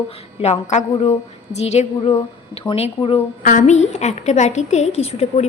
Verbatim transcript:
লঙ্কা গুঁড়ো, জিরে গুঁড়ো, ধনে গুঁড়ো। আমি একটা বাটিতে কিছুটা পরিমাণ